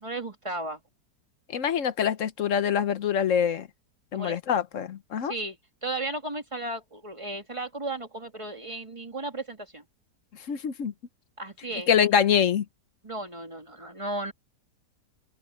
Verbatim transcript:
no les gustaba. Imagino que las texturas de las verduras le, le Le molestaba, molestaba. pues. Ajá. Sí, todavía no come ensalada, cru- eh, ensalada cruda, no come, pero en ninguna presentación. Así Y es. que lo engañé. No, no, no, no, no, no.